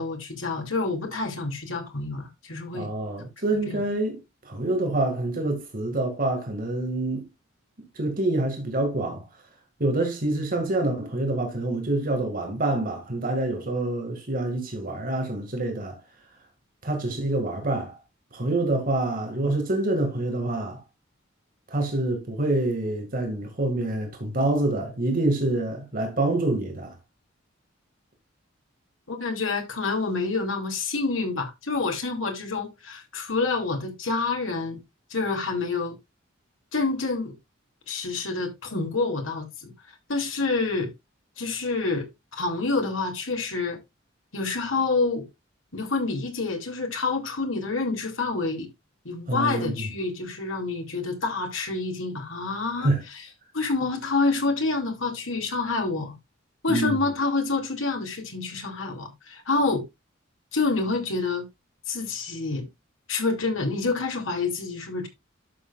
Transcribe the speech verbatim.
我去交，就是我不太想去交朋友了，就是会哦，这应该朋友的话，可能这个词的话，可能这个定义还是比较广。有的其实像这样的朋友的话，可能我们就叫做玩伴吧，可能大家有时候需要一起玩儿啊什么之类的，他只是一个玩伴。朋友的话，如果是真正的朋友的话，他是不会在你后面捅刀子的，一定是来帮助你的。我感觉可能我没有那么幸运吧，就是我生活之中，除了我的家人，就是还没有真正实实的捅过我刀子。但是就是朋友的话，确实有时候你会理解，就是超出你的认知范围以外的嗯，去，就是让你觉得大吃一惊啊！为什么他会说这样的话去伤害我？为什么嗯，他会做出这样的事情去伤害我？然后就你会觉得自己是不是真的，你就开始怀疑自己是不是